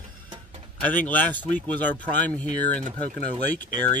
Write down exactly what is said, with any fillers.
I think last week was our prime here in the Pocono Lake area.